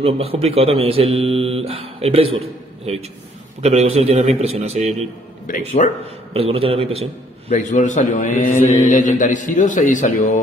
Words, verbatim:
Lo más complicado también es el, el Bracework, he dicho. Porque el Bracework no tiene reimpresión. Hace ¿Bracework? Bracework no tiene reimpresión. Bracework salió en Legendary Heroes y salió